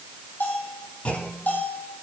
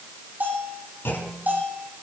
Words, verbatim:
(no speech)